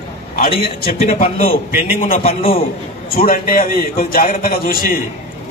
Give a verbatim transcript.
అడిగి చెప్పిన పనులు పెండింగ్ ఉన్న పనులు చూడంటే అవి కొంచెం జాగ్రత్తగా చూసి